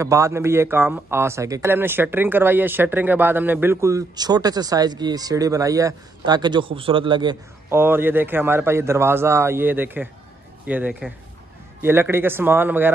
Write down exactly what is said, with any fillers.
बाद में भी ये काम आ सके। पहले हमने शटरिंग करवाई है, शटरिंग के बाद हमने बिल्कुल छोटे से साइज की सीढ़ी बनाई है ताकि जो खूबसूरत लगे। और ये देखें हमारे पास ये दरवाज़ा, ये देखें ये देखें ये लकड़ी के सामान वगैरह